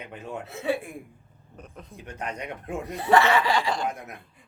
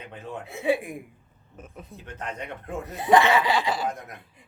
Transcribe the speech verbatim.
ไปโลดสิไปตายใช้กับโลดว่าจังนั้น